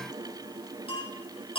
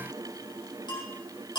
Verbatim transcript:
(no speech)